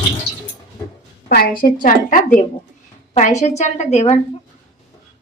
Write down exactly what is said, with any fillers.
পায়েসের চালটা দেব। পায়েসের চালটা দেওয়ার